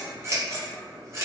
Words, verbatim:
(no speech)